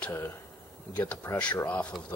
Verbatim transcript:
to get the pressure off of the